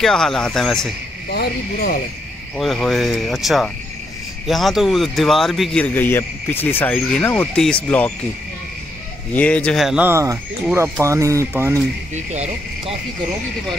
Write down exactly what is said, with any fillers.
क्या हालात हैं वैसे? बाहर भी बुरा हाल है। ओए होए, अच्छा यहाँ तो दीवार भी गिर गई है पिछली साइड की ना, वो तीस ब्लॉक की। ये जो है ना पूरा पानी पानी, काफी घरों की दीवार